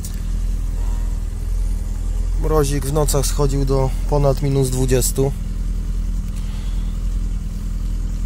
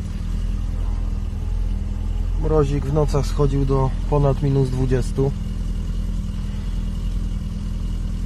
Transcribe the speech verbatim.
Mrozik w nocach schodził do ponad minus dwudziestu.